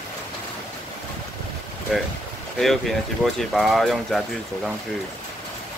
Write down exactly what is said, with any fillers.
对，可以用平的起波器把它用夹具锁上去。